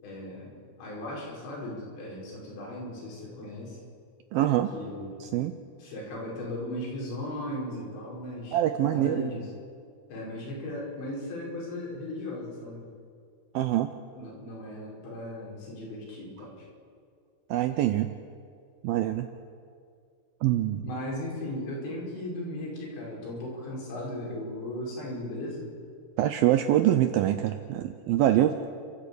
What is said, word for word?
ayahuasca, sabe? É, Santo Daime, não sei se você conhece, Aham, que sim. você acaba tendo algumas visões e tal, mas Cara, que nada maneiro. além disso. É, mas, recre... mas isso é coisa religiosa, sabe? Aham. Não, não é pra se divertir e tal. Ah, entendi. Maneiro. Hum. Mas, enfim, eu tenho que dormir aqui, cara. Eu tô um pouco cansado, eu vou saindo, beleza? Tá show, acho que eu vou dormir também, cara. Valeu.